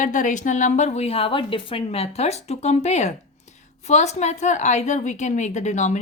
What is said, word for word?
the rational number, we have a different methods to compare. First method, either we can make the denominator